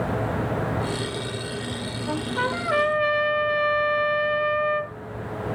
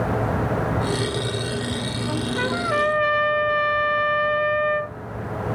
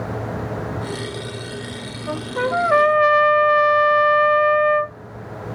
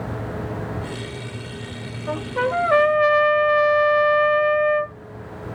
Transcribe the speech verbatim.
(no speech)